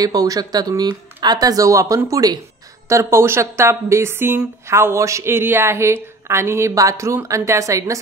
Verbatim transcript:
हे पाहू शकता तुम्ही। आता जाऊ आपण पुढे, तर पाहू शकता बेसिंग हा वॉश एरिया आहे आणि हे बाथरूम आणि त्या साइडने